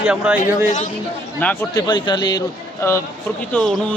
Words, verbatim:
আমরা এইভাবে যদি না করতে পারি তাহলে এর প্রকৃত অনুভূতি